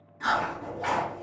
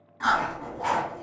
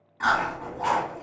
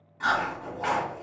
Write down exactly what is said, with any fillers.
(no speech)